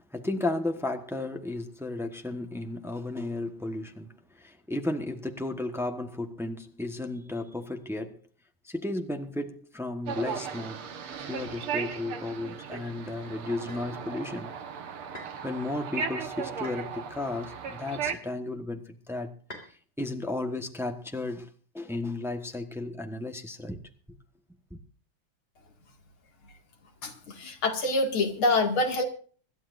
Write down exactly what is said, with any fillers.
I think another factor is the reduction in urban air pollution. Even if the total carbon footprint isn't uh, perfect yet, cities benefit from less smoke, fewer respiratory problems, and uh, reduced noise pollution. When more people switch to electric cars, that's a tangible benefit that isn't always captured in life cycle analysis, right? Absolutely. The urban health